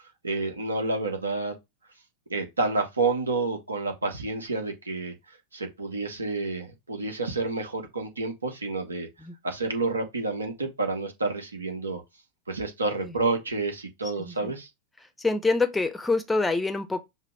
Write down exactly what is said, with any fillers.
eh, no la verdad eh, tan a fondo con la paciencia de que se pudiese, pudiese hacer mejor con tiempo, sino de Ujú. hacerlo rápidamente para no estar recibiendo pues estos Sí, reproches y todo, sí, sí, sí. ¿sabes? Sí, entiendo que justo de ahí viene un poco